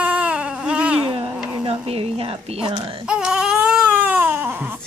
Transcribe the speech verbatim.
Yeah, you're not very happy, huh?